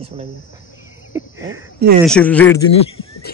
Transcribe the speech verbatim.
ये रेट दी नहीं